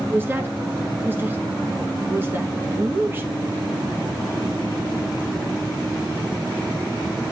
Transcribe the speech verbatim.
Who's that? Who's that? Who's that? Whoosh.